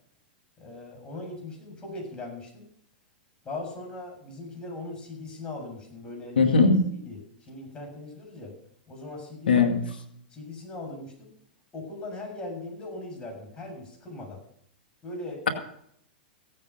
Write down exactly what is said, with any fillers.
Ee, ona gitmiştim. Çok etkilenmiştim. Daha sonra bizimkiler onun C D'sini aldırmıştım. Böyle Hı hı. C D. Şimdi internetten izliyoruz ya. O zaman C D vardı. Evet. C D'sini aldırmıştım. Okuldan her geldiğimde onu izlerdim. Her gün sıkılmadan. Böyle